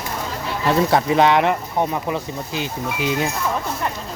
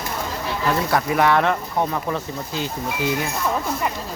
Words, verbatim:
เราจำกัดเวลาแล้วเข้ามาคนละสิบนาทีสิบนาทีเนี่ยเขาจำกัดเลยเนี่ย